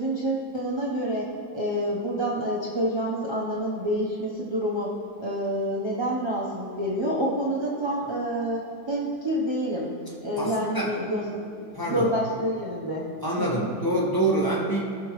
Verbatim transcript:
çıktığına göre e, buradan e, çıkaracağımız anlamın değişmesi durumu e, neden rahatsızlık veriyor? O konuda tam e, hemfikir değilim. E, Aslında yani pardon, yoldaşlığı yönünde. Anladım. Doğru, doğru. Yani bir